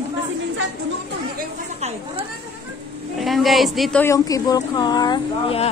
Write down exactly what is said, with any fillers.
Kasi minsan puno to, hindi kayo kasakay. Ayan guys, dito yung cable car. Ayan.